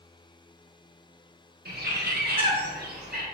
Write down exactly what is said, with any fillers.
(no speech)